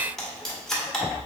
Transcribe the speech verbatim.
(no speech)